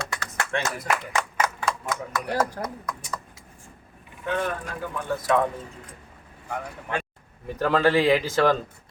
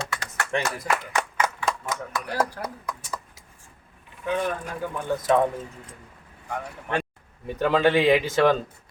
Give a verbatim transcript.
మిత్రమండలి eighty seven